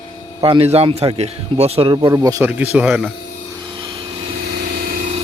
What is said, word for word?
পানি জাম থাকে, বছরের পর বছর কিছু হয় না।